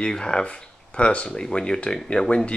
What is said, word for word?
you have personally when you're doing, you know, when do